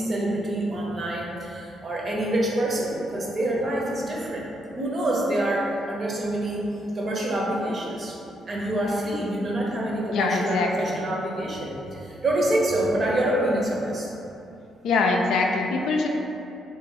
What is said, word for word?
celebrity online or any rich person because their life is different. Who knows? They are under so many commercial obligations and you are free. You do not have any Yeah, commercial or exactly. professional obligation. Don't you think so? What are your opinions on this? Yeah, exactly. People should